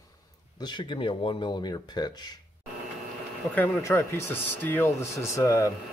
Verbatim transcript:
This should give me a one millimeter pitch. Okay, I'm going to try a piece of steel. This is uh,